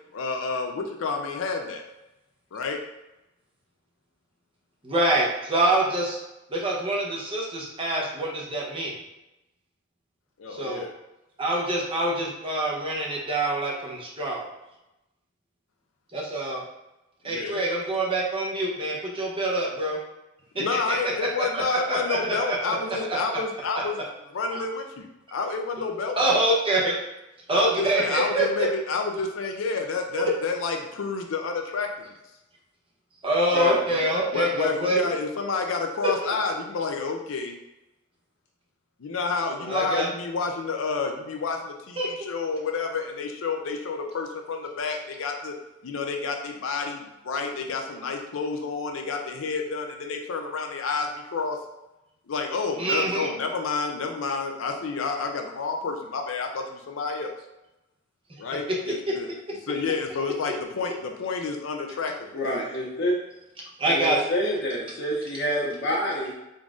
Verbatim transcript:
uh, uh, what you call me, had that, right? Right. So I was just, because one of the sisters asked, what does that mean? Oh, so yeah. I was just, I was just uh, running it down like from the straws. That's uh. Hey yeah. Craig, I'm going back on mute, man. Put your belt up, bro. No, it wasn't no, it wasn't no belt. I was, just, I was, I was running it with you. I, it wasn't no belt. Oh, okay. Okay. I was just making, I was just saying, yeah, that that that like proves the unattractiveness. Oh, yeah. okay, okay. But, but got, if somebody got a crossed eye, you can be like, okay. You know how you know okay. how you be watching the uh you be watching the T V show or whatever, and they show they show the person from the back. They got the you know they got their body right. They got some nice clothes on. They got their hair done, and then they turn around, their eyes be crossed. Like, oh, mm-hmm. no, no, never mind, never mind. I see, I, I got the wrong person. My bad. I thought you were somebody else. Right? So yeah, so it's like the point. The point is unattractive. Right. And then, I got said that since she had a body,